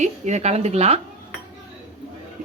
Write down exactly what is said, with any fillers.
இதை கலந்துக்கலாம்.